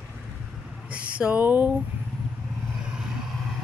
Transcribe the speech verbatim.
So